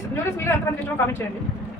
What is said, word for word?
Noodles మీరు ఎంతమంది తింటారో కామెంట్ చేయండి.